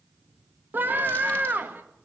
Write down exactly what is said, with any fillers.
(no speech)